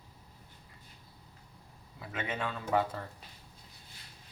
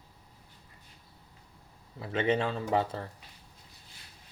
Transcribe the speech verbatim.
Maglagay na ako ng butter.